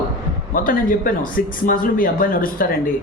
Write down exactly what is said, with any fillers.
మొత్తం నేను చెప్పాను సిక్స్ మంత్స్లో మీ అబ్బాయి నడుస్తారండి.